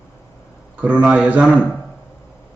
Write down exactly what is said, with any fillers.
그러나 여자는